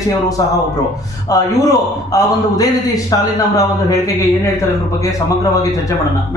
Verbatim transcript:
ಅವರು ಸಹ ಒಬ್ರು ಇವರು ಆ ಒಂದು ಉದಯನಿಧಿ ಸ್ಟಾಲಿನ್ ಅವರ ಒಂದು ಹೇಳಿಕೆಗೆ ಏನ್ ಹೇಳ್ತಾರೆ ಅನ್ನೋ ಬಗ್ಗೆ ಸಮಗ್ರವಾಗಿ ಚರ್ಚೆ ಮಾಡೋಣ.